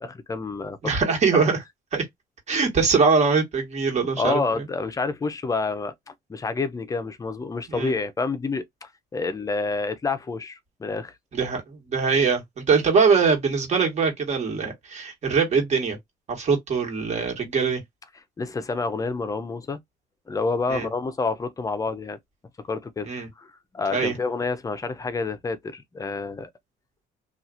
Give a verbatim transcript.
اخر كام فتره. ايوه ايوه، تحس العمل عملية تجميل ولا مش عارف اه ايه. ده مش عارف وشه بقى، مش عاجبني كده، مش مظبوط، مش مم. طبيعي، فاهم؟ دي م- ال- اتلعب في وشه من الاخر. دي ح... دي حقيقة. انت انت بقى, بقى بالنسبة لك بقى كده ال... الراب ايه الدنيا، عفروتو الرجالة دي. لسه سامع اغنيه لمروان موسى، اللي هو بقى مم. مروان موسى وعفروتو مع بعض يعني، افتكرته كده. مم. آه كان ايوه. في اغنيه اسمها مش عارف حاجه دفاتر، آه